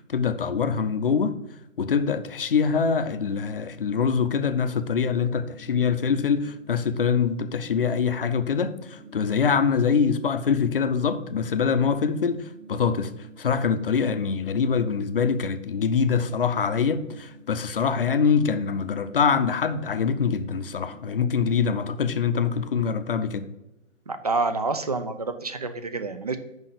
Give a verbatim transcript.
تبدأ تقورها من جوه وتبدأ تحشيها ال- الرز وكده بنفس الطريقة اللي انت بتحشي بيها الفلفل، نفس الطريقة اللي انت بتحشي بيها اي حاجة وكده. تبقى زيها عاملة زي صباع الفلفل كده بالظبط، بس بدل ما هو فلفل بطاطس. بصراحة كانت طريقة يعني غريبة بالنسبة لي، كانت جديدة الصراحة عليا. بس الصراحة يعني كان لما جربتها عند حد عجبتني جدا الصراحة، يعني ممكن جديدة، ما اعتقدش ان انت ممكن تكون جربتها قبل كده. لا انا اصلا ما جربتش حاجه جديده كده يعني.